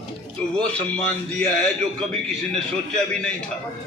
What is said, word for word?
तो वो सम्मान दिया है जो कभी किसी ने सोचा भी नहीं था।